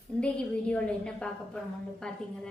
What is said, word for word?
இன்றைக்கு வீடியோவில் என்ன பார்க்க போகிறோம்னு பார்த்தீங்களா,